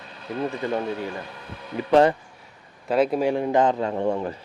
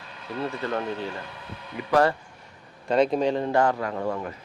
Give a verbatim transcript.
என்னத்தை சொல்லுவான்னு தெரியல. இப்போ தலைக்கு மேலே நின்று ஆடுறாங்களோ அவங்க.